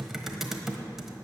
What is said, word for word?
(no speech)